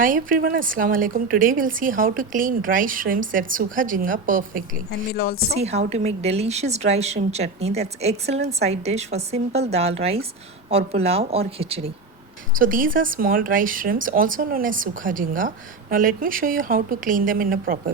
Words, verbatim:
Hi everyone, Assalamu alaikum. Today we'll see how to clean dry shrimps at Sukha Jhinga perfectly. And we'll also see how to make delicious dry shrimp chutney. That's excellent side dish for simple dal rice or pulao or khichdi. So these are small dry shrimps also known as Sukha Jhinga. Now let me show you how to clean them in a proper